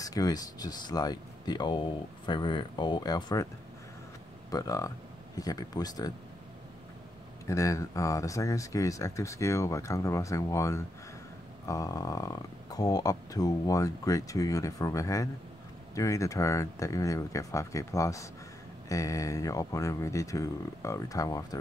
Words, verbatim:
skill is just like the old favorite old Alfred, but uh, he can be boosted. And then uh, the second skill is active skill. By counterbalancing one, uh, call up to one grade two unit from your hand. During the turn, that unit will get five K plus, and your opponent will need to uh, retire one of the